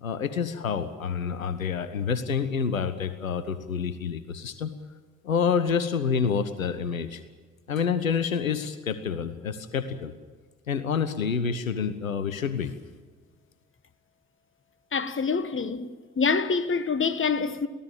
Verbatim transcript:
Uh, it is how I mean uh, they are investing in biotech uh, to truly heal ecosystem, or just to greenwash their image. I mean, our generation is skeptical, uh, skeptical, and honestly, we shouldn't. Uh, we should be. Absolutely. Young people today can